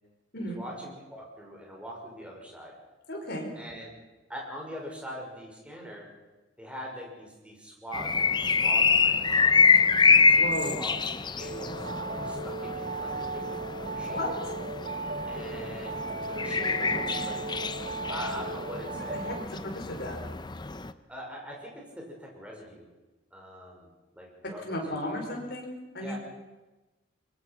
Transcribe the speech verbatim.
Mhm. watching me walk through and then walk through the other side. And at on the other side of the scanner, they had, like, these these swabs, and these swabs were, like, um, these Whoa. swabs with nails, like, stuck in it, like, in the in the machine, What? and the machine was almost, like I I don't know what it said. Like, what's the purpose of that? Uh, I I think it's to detect residue, um, like Like drug from a bomb residue. or something? I Yeah. mean